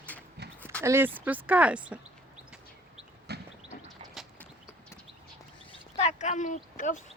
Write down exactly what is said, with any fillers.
Аліс, спускайся. Так, а ну-ка